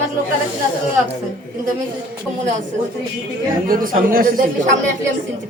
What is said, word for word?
local আছে কিন্তু আমি মনে আছে সামনে আসলে আমি চিনতে